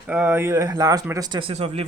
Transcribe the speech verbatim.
uh, last metastasis of liver